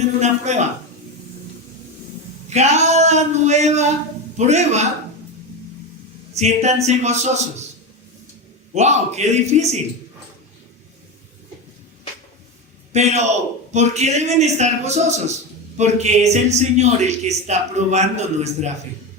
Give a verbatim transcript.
una prueba. Cada nueva prueba, siéntanse gozosos. ¡Wow! ¡Qué difícil! Pero, ¿por qué deben estar gozosos? Porque es el Señor el que está probando nuestra fe.